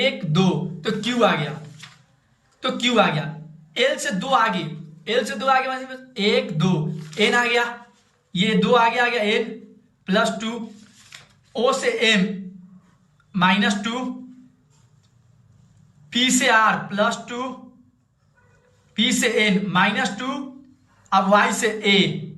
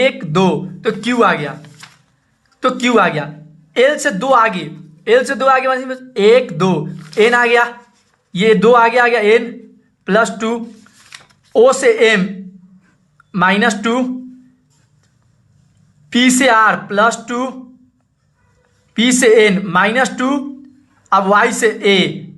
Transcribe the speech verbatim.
एक दो तो क्यू आ गया, तो क्यू आ गया। एल से दो आगे, एल से दो आगे मतलब एक दो, एन आ गया, ये दो आगे आ गया एन प्लस टू, ओ से एम माइनस टू, पी से आर प्लस टू, पी से एन माइनस टू, अब वाई से ए